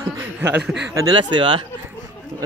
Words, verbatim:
Madulas, di ba?